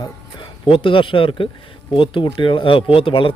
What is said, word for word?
പോത്ത് കർഷകർക്ക് പോത്ത് കുട്ടികൾ പോത്ത് വളർ